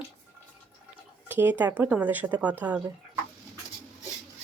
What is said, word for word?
খেয়ে তারপর তোমাদের সাথে কথা হবে।